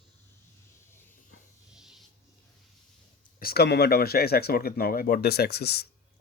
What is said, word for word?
इसका मोमेंट हमेशा इस एक्स बट कितना होगा, अबाउट दिस एक्सिस